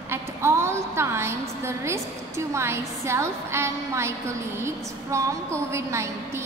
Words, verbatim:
At all times, the risk to myself and my colleagues from COVID nineteen